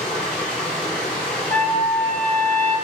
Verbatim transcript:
(no speech)